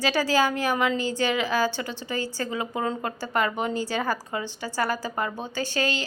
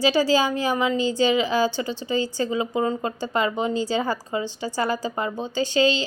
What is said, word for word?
যেটা দিয়ে আমি আমার নিজের ছোট ছোট ইচ্ছেগুলো পূরণ করতে পারবো, নিজের হাত খরচটা চালাতে পারবো। তো সেই